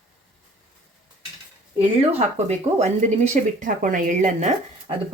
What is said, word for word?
ಎಳ್ಳು ಹಾಕೋಬೇಕು. ಒಂದು ನಿಮಿಷ ಬಿಟ್ಟು ಹಾಕೋಣ ಎಳ್ಳನ್ನು. ಅದು